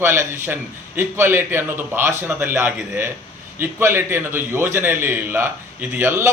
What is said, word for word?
Equalisation equality ಅನ್ನೋದು ಭಾಷಣದಲ್ಲಿ ಆಗಿದೆ, ಈಕ್ವಾಲಿಟಿ ಅನ್ನೋದು ಯೋಜನೆಯಲ್ಲಿ ಇಲ್ಲ. ಇದು ಎಲ್ಲ